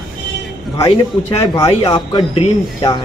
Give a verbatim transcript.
भाई ने पूछा है भाई आपका ड्रीम क्या है।